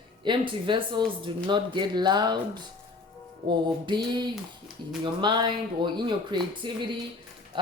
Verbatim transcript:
Empty vessels do not get loud or big in your mind or in your creativity.